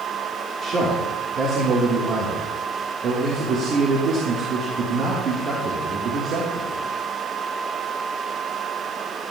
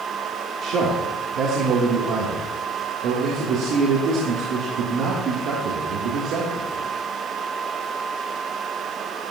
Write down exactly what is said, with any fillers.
Sharp, passing over the island, or into the sea at a distance which could not be calculated with exactness.